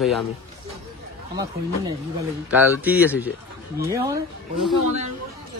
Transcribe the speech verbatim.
আমি আমার খুলনি নাই কি বলে কাল তিরিশ হইছে বিয়ে হয় ওরকম মানে